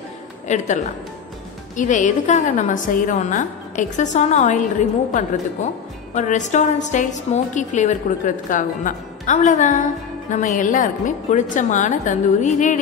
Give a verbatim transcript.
எடுத்துடலாம். இதை எதுக்காக நம்ம செய்கிறோன்னா எக்ஸஸான ஆயில் ரிமூவ் பண்ணுறதுக்கும் ஒரு ரெஸ்டாரண்ட் ஸ்டைல் ஸ்மோக்கி ஃப்ளேவர் கொடுக்கறதுக்காகவும் தான். அவ்வளோதான், நம்ம எல்லாருக்குமே பிடிச்சமான தந்தூரி ரெடி.